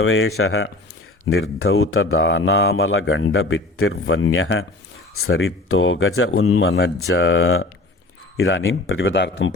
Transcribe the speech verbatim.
ಪ್ರವೇಶಃ ನಿರ್ಧೌತದಾನಾಮಲಗಂಡಭಿತ್ತಿರ್ವನ್ಯಃ ಸರಿತ್ತೋ ಗಜ ಉನ್ಮನಜ್ಜ. ಇದಾನಿಂ ಪ್ರತಿಪದಾರ್ಥಂ